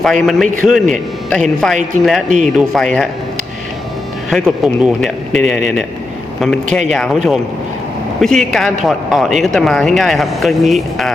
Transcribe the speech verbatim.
ไฟมันไม่ขึ้นเนี่ยแต่เห็นไฟจริงแล้วนี่ดูไฟฮะให้กดปุ่มดูเนี่ยเนี่ยเนี่ยเนี่ยมันเป็นแค่ยางคุณผู้ชมวิธีการถอดออกนี่ก็จะมาง่ายๆครับก็งี้อ่า